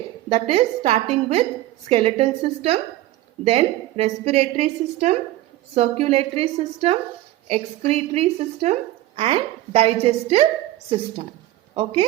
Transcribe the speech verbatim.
that is starting with skeletal system, then respiratory system, circulatory system, excretory system and digestive system. Okay.